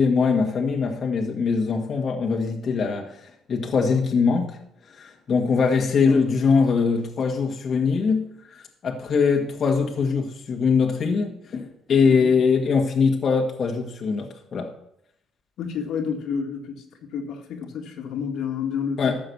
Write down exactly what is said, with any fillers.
Et moi et ma famille, ma femme et mes enfants, on va, on va visiter la, les trois îles qui me manquent. Donc on va rester du genre euh, trois jours sur une île, après trois autres jours sur une autre île, et, et on finit trois, trois jours sur une autre. Voilà. Ok, ouais, donc le, le petit trip parfait, comme ça tu fais vraiment bien, bien le tour. Ouais.